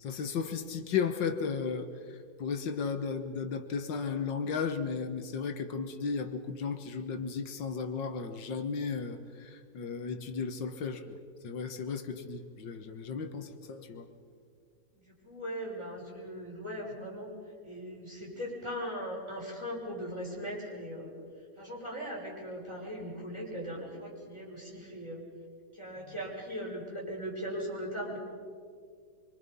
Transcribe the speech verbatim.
C'est assez sophistiqué en fait euh, pour essayer d'adapter ça à un langage, mais, mais c'est vrai que comme tu dis, il y a beaucoup de gens qui jouent de la musique sans avoir jamais euh, euh, étudié le solfège. C'est vrai, c'est vrai ce que tu dis. J'avais jamais pensé à ça, tu vois. Du coup, ouais, ben, je- ouais, vraiment. Et c'est peut-être pas un, un frein qu'on devrait se mettre. Et, euh, enfin, j'en parlais avec, euh, pareil, une collègue la dernière fois qui, elle aussi, fait, euh, qui a, qui a appris euh, le, pla- le piano sur le tard.